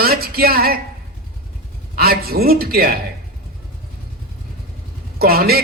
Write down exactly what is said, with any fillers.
सच क्या है, आज झूठ क्या है, कौने